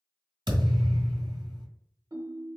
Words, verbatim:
(no speech)